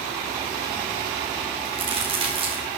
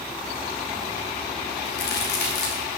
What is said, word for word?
(no speech)